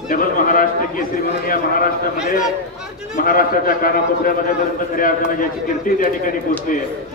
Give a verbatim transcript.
Double Maharashtra Kesari म्हणून या महाराष्ट्रामध्ये महाराष्ट्राच्या कानाकोपऱ्यामध्ये खऱ्या अर्थाने ज्याची कीर्ती त्या ठिकाणी पोहोचली आहे।